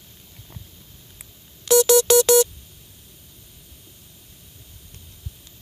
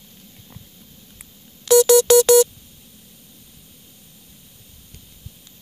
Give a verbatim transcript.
(no speech)